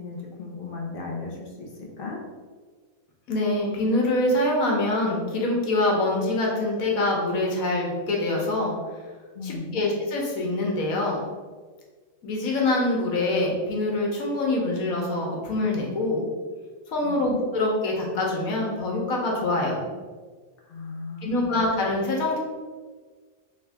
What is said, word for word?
이제 궁금한데 알려줄 수 있을까? 네, 비누를 사용하면 기름기와 먼지 같은 때가 물에 잘 묻게 되어서 음. 쉽게 씻을 수 있는데요. 미지근한 물에 비누를 충분히 문질러서 거품을 내고 손으로 음. 부드럽게 닦아주면 더 효과가 좋아요. 아. 비누가 다른 세정